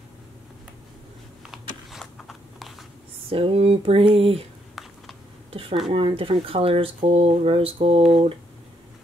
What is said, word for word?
So pretty. Different one, different colors, gold, rose gold.